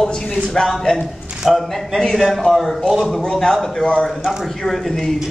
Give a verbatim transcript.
all the teammates around, and uh, many of them are all over the world now, but there are a number here in the